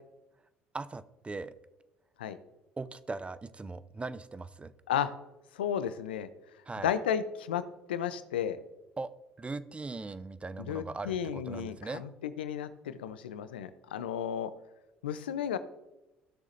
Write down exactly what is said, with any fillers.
朝ってはい。起きたらいつも何してます？あ、そうですね。はい。だいたい決まってまして、お、ルーティーンみたいなものルーテがあるってことィーンになんですね。完璧になってるかもしれません。あの、娘が